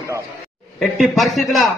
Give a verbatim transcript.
ఎట్టి పరిస్థితుల